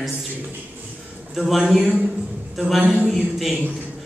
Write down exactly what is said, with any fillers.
Street. The one you, the one who you think